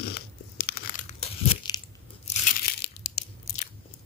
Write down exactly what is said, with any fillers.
(no speech)